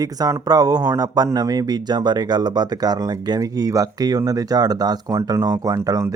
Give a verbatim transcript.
ਕਿਸਾਨ ਭਰਾਵੋ ਹੁਣ ਆਪਾਂ ਨਵੇਂ ਬੀਜਾਂ ਬਾਰੇ ਗੱਲਬਾਤ ਕਰਨ ਲੱਗੇ ਹਾਂ ਵੀ ਕੀ ਵਾਕਈ ਉਹਨਾਂ ਦੇ ਝਾੜ ਦਸ ਕੁਆਂਟਲ ਨੌ ਕੁਆਂਟਲ ਹੁੰਦੇ